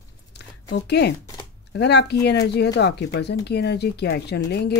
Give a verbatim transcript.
okay, अगर आपकी ये एनर्जी है तो आपके पर्सन की एनर्जी क्या एक्शन लेंगे